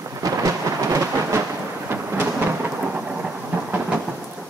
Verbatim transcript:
(no speech)